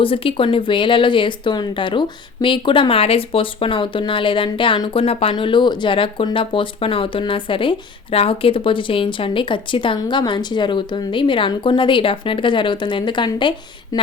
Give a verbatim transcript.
రోజుకి కొన్ని వేలలో చేస్తూ ఉంటారు. మీకు కూడా మ్యారేజ్ పోస్ట్పోన్ అవుతున్నా లేదంటే అనుకున్న పనులు జరగకుండా పోస్ట్పోన్ అవుతున్నా సరే రాహుకేతు పూజ చేయించండి, ఖచ్చితంగా మంచి జరుగుతుంది. మీరు అనుకున్నది డెఫినెట్గా జరుగుతుంది. ఎందుకంటే